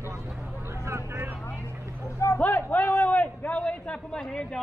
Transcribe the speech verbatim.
Wait, wait, wait, wait. Gotta wait until I put my hand down.